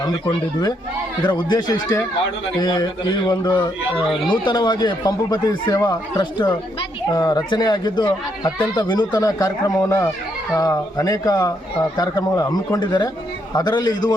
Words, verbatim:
ಹಮ್ಮಿಕೊಂಡಿದ್ವಿ. ಇದರ ಉದ್ದೇಶ ಇಷ್ಟೇ, ಈ ಒಂದು ನೂತನವಾಗಿ ಪಂಪಪತಿ ಸೇವಾ ಟ್ರಸ್ಟ್ ರಚನೆಯಾಗಿದ್ದು ಅತ್ಯಂತ ವಿನೂತನ ಕಾರ್ಯಕ್ರಮವನ್ನು ಅನೇಕ ಕಾರ್ಯಕ್ರಮಗಳು ಹಮ್ಮಿಕೊಂಡಿದ್ದಾರೆ. ಅದರಲ್ಲಿ ಇದು